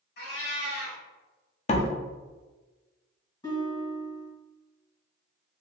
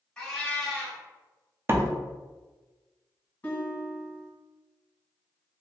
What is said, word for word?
(no speech)